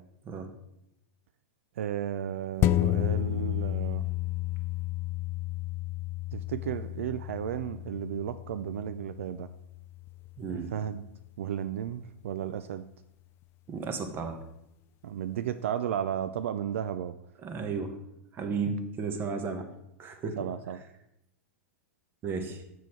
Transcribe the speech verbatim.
آه. آه، سؤال آه، تفتكر ايه الحيوان اللي بيلقب بملك الغابة؟ مم. الفهد ولا النمر ولا الأسد؟ أسد طبعا. مديك التعادل على طبق من ذهب اهو. أيوه حبيبي، كده سبعة سبعة. سبعة سبعة. ماشي.